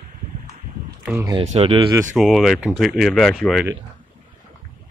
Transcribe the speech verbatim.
Okay, so this is the school they've completely evacuated.